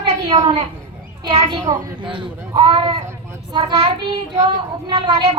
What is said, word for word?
किया उन्होंने पीआरडी को, और सरकार भी जो उपनल वाले